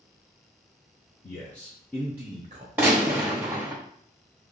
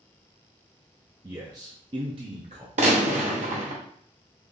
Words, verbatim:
Yes, indeed, Colin.